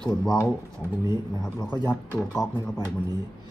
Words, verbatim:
ส่วนเว้าของตรงนี้นะครับเราก็ยัดตัวก๊อกนี้เข้าไปบนนี้